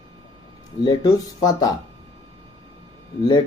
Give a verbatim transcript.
lettuce পাতা,